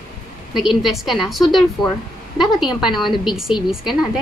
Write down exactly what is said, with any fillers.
nag-invest ka na. So, therefore, darating ang panahon na big savings ka na.